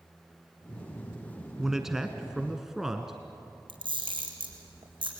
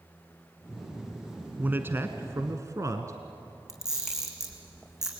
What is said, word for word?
When attacked from the front,